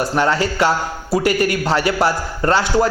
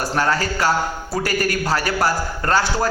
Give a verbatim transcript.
असणार आहेत का? कुठेतरी भाजपाच राष्ट्रवादी